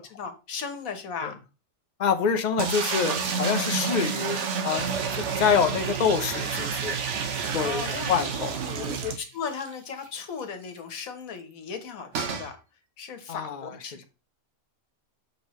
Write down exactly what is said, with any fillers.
知道生的是吧？啊，不是生的，就是好像是柿鱼，啊，加有那个豆豉进去，做的一种罐头。我吃过他们加醋的那种生的鱼，也挺好吃的，是法国啊，是